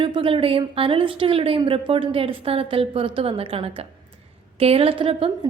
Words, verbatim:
ഗ്രൂപ്പുകളുടെയും അനലിസ്റ്റുകളുടെയും റിപ്പോർട്ടിന്റെ അടിസ്ഥാനത്തിൽ പുറത്തുവന്ന കണക്ക്. കേരളത്തിനൊപ്പം